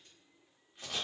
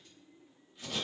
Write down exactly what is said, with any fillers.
(no speech)